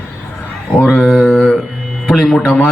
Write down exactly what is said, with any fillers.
ஒரு புளி மூட்டை